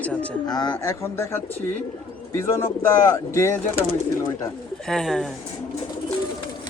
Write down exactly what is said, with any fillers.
আচ্ছা আচ্ছা এখন দেখাচ্ছি পিজন অফ দা ডে যেটা হয়েছিল ওইটা। হ্যাঁ হ্যাঁ